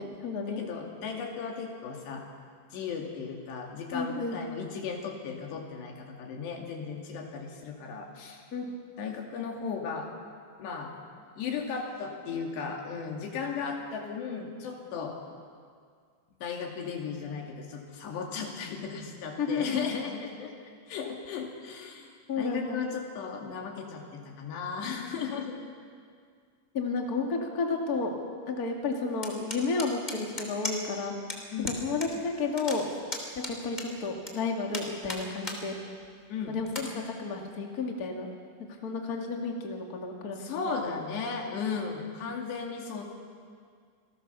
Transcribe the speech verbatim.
そうだね。だけど、大学は結構さ、自由っていうか、時間うんうん。外も一限取ってるか取ってないかとかでね、全然違ったりするから、うん。大学の方が、まあ、緩かったっていうか、うん、時間があった分、ちょっと、大学デビューじゃないけど、ちょっとサボっちゃったりとかしちゃって。そう大学はちょっなんだ。と怠けちゃってたかな。でもなんか音楽家だと、なんかやっぱりその夢を持ってる人が多いから、なんか友達だけど、なんかやっぱりちょっとライバルみたいな感じで、まあ、でも切磋琢磨していくみたいな、なんかそんな感じの雰囲気なのかな、クラスのそう中は。だね。うん。完全にそう